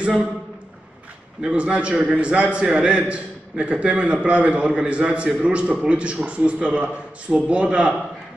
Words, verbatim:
nego znači organizacija, red, neka temeljna pravila organizacije društva, političkog sustava, sloboda,